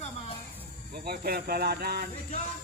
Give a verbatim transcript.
Pokoknya perjalanan.